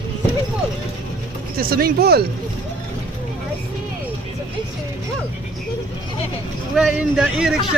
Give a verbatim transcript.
Swimming pool. It's a swimming pool. I see. It's a big swimming pool. We're in the e-rickshaw.